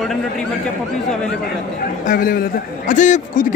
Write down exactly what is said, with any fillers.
golden retriever के puppies available रहते हैं अवेलेबल रहते हैं अच्छा, ये खुद